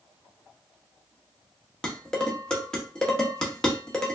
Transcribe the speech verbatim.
(no speech)